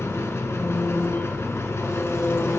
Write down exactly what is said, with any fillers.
(no speech)